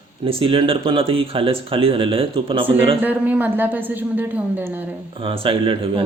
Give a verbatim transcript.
आणि सिलेंडर पण आता ही खाली खाली झालेलं आहे, तो पण आपण जरा सिलेंडर मी मधल्या पॅसेजमध्ये ठेवून देणार आहे. हां, साईडला ठेवूया.